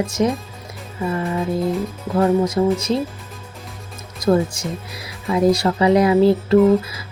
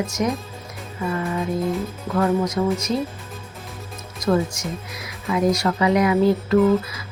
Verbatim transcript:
আছে আর এই ঘর মোছামুছি চলছে। আর এই সকালে আমি একটু